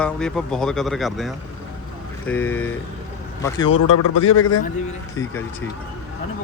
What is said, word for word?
ਉਹਦੀ ਆਪਾਂ ਬਹੁਤ ਕਦਰ ਕਰਦੇ ਹਾਂ। ਤੇ ਬਾਕੀ ਹੋਰ ਰੋਟਾਵੇਟਰ ਵਧੀਆ ਵਿਕਦੇ ਆ? ਹਾਂਜੀ ਵੀਰੇ। ਠੀਕ ਹੈ ਜੀ, ਠੀਕ।